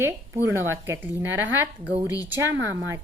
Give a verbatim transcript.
पूर्ण वाक्यात लिहिणार आहात. गौरीच्या मामा